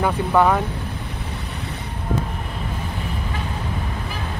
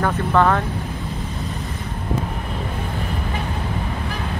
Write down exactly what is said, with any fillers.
ng simbahan.